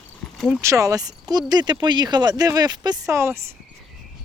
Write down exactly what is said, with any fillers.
Умчалась. Куди ти поїхала? Диви, вписалась.